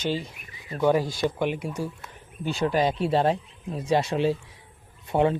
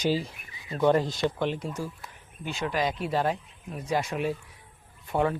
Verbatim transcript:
সেই গড়ে হিসাব করলে কিন্তু বিষয়টা একই দাঁড়ায় যে আসলে ফলন